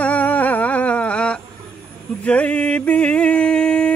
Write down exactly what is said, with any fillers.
Jai B